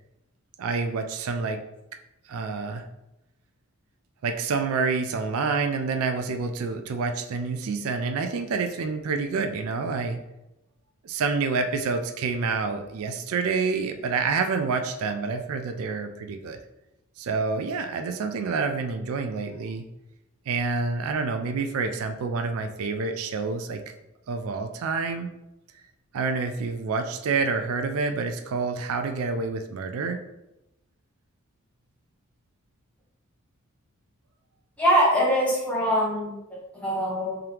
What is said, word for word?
I watch some like uh, like summaries online, and then I was able to to watch the new season, and I think that it's been pretty good. You know, I some new episodes came out yesterday, but I haven't watched them, but I've heard that they're pretty good. So yeah, that's something that I've been enjoying lately. And I don't know, maybe for example, one of my favorite shows like of all time. I don't know if you've watched it or heard of it, but it's called How to Get Away with Murder. Yeah, it is from um,